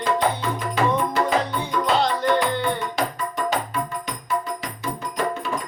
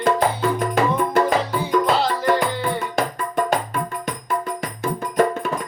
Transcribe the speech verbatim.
ओ मुरली वाले